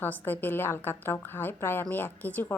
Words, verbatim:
সস্তায় পেলে আলকাতরাও খাই। প্রায় আমি এক কেজি